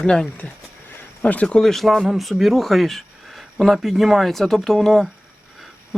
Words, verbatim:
Гляньте. Бачите, коли шлангом собі рухаєш, вона піднімається, тобто воно